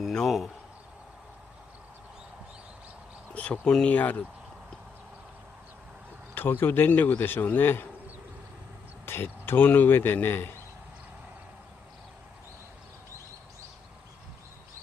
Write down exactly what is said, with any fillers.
のそこにある東京電力でしょうね、鉄塔の上でね